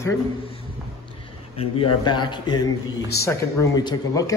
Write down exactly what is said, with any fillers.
Through. And we are back in the second room we took a look at.